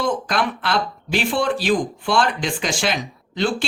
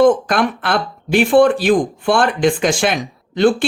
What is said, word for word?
come up before you for discussion. Looking